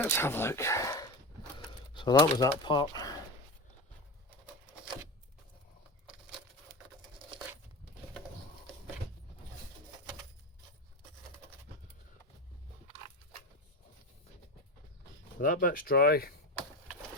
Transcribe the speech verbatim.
Let's have a look. So that was that part. So that bit's dry.